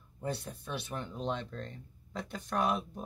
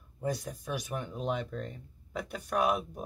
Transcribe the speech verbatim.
was the first one at the library. But the frog book